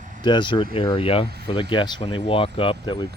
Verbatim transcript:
desert area for the guests when they walk up that we've